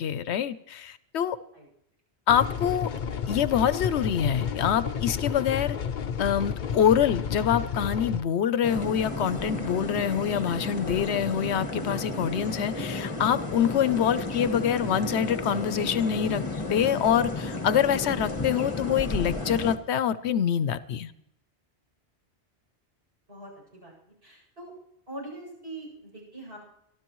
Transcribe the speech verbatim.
Okay, right? तो आपको ये बहुत ज़रूरी है। आप इसके बगैर अम, ओरल जब आप कहानी बोल रहे हो या कंटेंट बोल रहे हो या भाषण दे रहे हो या आपके पास एक ऑडियंस है, आप उनको इन्वॉल्व किए बगैर वन साइडेड कन्वर्सेशन नहीं रखते और अगर वैसा रखते हो तो वो एक लेक्चर लगता है और फिर नींद आती है। बहुत अच्छी बात की। तो ऑडियंस की देखिए, हम